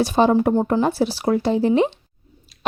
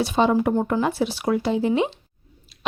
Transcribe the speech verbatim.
Farm ಟೊಮೊಟೊನ ಸೇರಿಸ್ಕೊಳ್ತಾ ಇದ್ದೀನಿ.